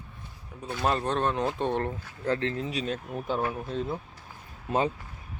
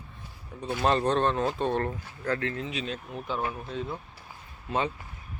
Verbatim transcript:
બધો માલ ભરવાનો હતો, ઓલો ગાડીની ઇન્જિન એક ઉતારવાનું છે એનો માલ.